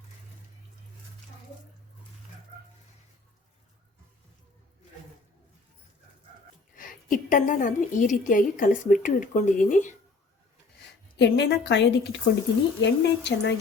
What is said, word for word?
ಹಿಟ್ಟನ್ನು ನಾನು ಈ ರೀತಿಯಾಗಿ ಕಲಸಿಬಿಟ್ಟು ಇಟ್ಕೊಂಡಿದ್ದೀನಿ. ಎಣ್ಣೆನ ಕಾಯೋದಕ್ಕೆ ಇಟ್ಕೊಂಡಿದ್ದೀನಿ. ಎಣ್ಣೆ ಚೆನ್ನಾಗಿ